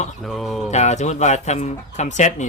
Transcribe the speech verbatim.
โดยถ้าสมมติว่าทำทำเซตนี่